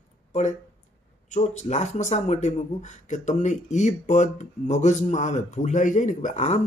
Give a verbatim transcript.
પડે। જો લાસ્ટમાં શા માટે મૂકું કે તમને એ પદ મગજમાં આવે, ભૂલાઈ જાય ને કે આમ